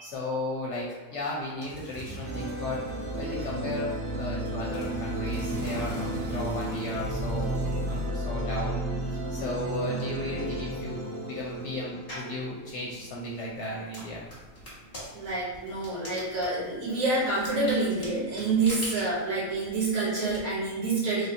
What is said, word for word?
So like yeah, we need the traditional things, but when we compare uh, to other countries, they are you know one year so um, so down. So uh, do you really think if you become a P M, would you change something like that in India? Like no, like uh, we are comfortable in, in this uh, like in this culture and in this tradition